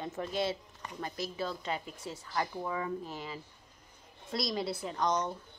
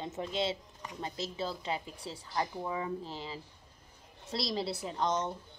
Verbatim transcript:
Don't forget, my pig dog, Trifix is heartworm and flea medicine all